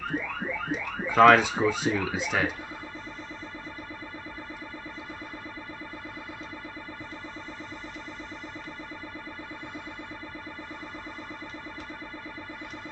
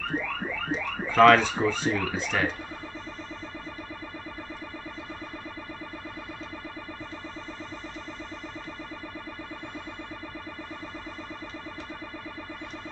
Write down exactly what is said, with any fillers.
So I just go Sue instead.